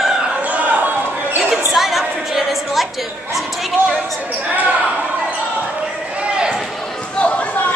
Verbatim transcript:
You can sign up for gym as an elective, so take it during school.